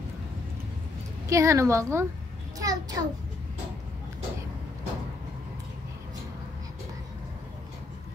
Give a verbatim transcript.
के खानु भएको? छाउ छाउ।